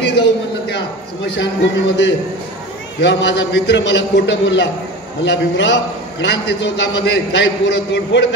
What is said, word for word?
जाऊन म्हणलं त्या स्मशानभूमीमध्ये, तेव्हा माझा मित्र मला खोटं बोलला, मला भीमराव क्रांती चौकामध्ये काही पोरं तोडफोड